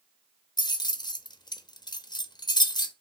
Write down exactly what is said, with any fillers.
(no speech)